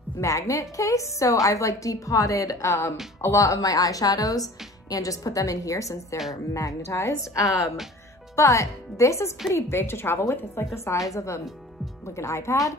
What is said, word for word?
magnet case. So I've like depotted um, a lot of my eyeshadows and just put them in here since they're magnetized. Um, but this is pretty big to travel with. It's like the size of a, like an iPad.